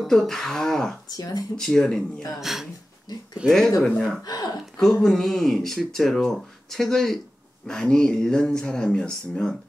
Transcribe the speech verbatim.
또 다 지어낸, 지어낸 이야기. 왜 그러냐? 그분이 실제로 책을 많이 읽는 사람이었으면